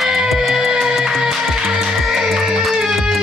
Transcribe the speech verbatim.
(no speech)